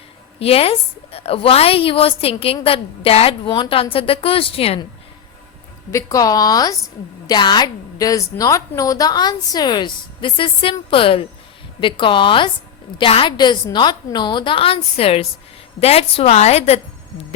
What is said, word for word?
Yes, why he was thinking that dad won't answer the question? Because dad does not know the answers. This is simple. Because dad does not know the answers. That's why the